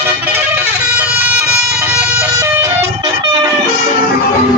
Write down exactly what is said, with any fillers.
(no speech)